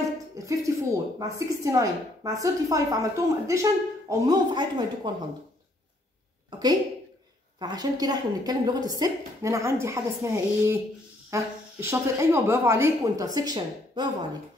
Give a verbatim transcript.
ال خمسة وخمسين مع ال تسعة وستين مع ال خمسة وتلاتين عملتهم اديشن عمرهم في حياتهم هيدوك مية. اوكي؟ فعشان كده احنا بنتكلم لغه الست ان انا عندي حاجه اسمها ايه؟ ها الشاطر. ايوه برافو عليكم انترسكشن، برافو عليكم.